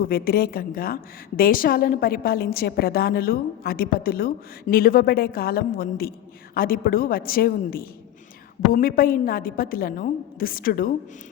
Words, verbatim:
వ్యతిరేకంగా దేశాలను పరిపాలించే ప్రధానులు, అధిపతులు నిలువబడే కాలం ఉంది. అది ఇప్పుడు వచ్చే ఉంది. భూమిపై ఉన్న అధిపతులను దుష్టుడు